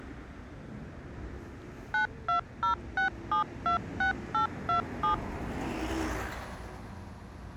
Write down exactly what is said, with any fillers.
(no speech)